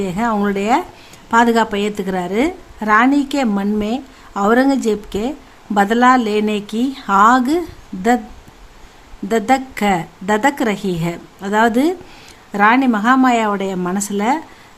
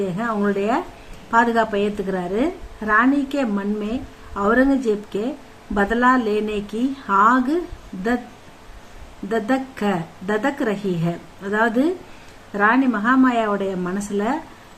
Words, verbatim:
அவங்களுடைய பாதுகாப்பை ஏற்றுக்கிறாரு. ராணி கே மன் மே औरंगजेब के बदला लेने की आग ददक ददक रही है. அதாவது ராணி மகாமாயாவுடைய மனசுல